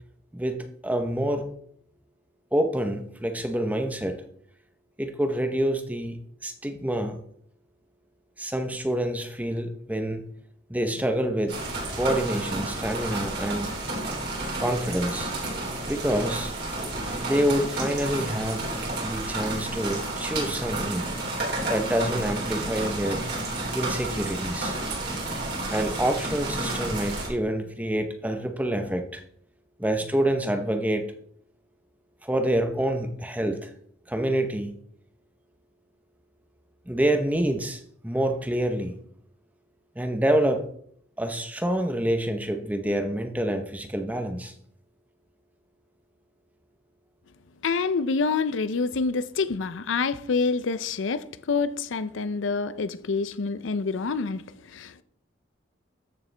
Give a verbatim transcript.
With a more open, flexible mindset, it could reduce the stigma some students feel when they struggle with coordination, stamina, and confidence because they would finally have the chance to choose something that doesn't amplify their insecurities. An optional system might even create a ripple effect where students advocate for their own health, community, their needs more clearly, and develop a strong relationship with their mental and physical balance. And beyond reducing the stigma, I feel this shift could strengthen the educational environment